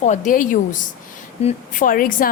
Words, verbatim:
for their use. For example,